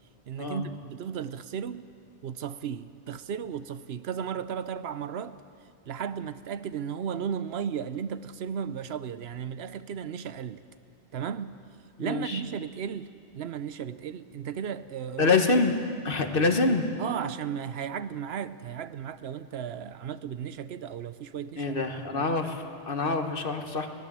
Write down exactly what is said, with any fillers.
انك انت اه. بتفضل تغسله وتصفيه، تغسله وتصفيه كذا مره، ثلاث اربع مرات، لحد ما تتاكد ان هو لون الميه اللي انت بتغسله فيه ما بيبقاش ابيض، يعني من الاخر كده النشا قلت. تمام. لما ماشي. النشا بتقل لما النشا بتقل انت كده آه، ده الرز. لازم ده لازم. اه، عشان ما هيعجن معاك هيعجن معاك لو انت عملته بالنشا كده، او لو في شويه نشا. ايه ده، انا اعرف انا اعرف اشرح صح.